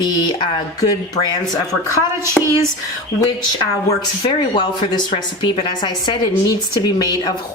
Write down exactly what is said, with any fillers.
the uh, good brands of ricotta cheese, which uh, works very well for this recipe, but as I said, it needs to be made of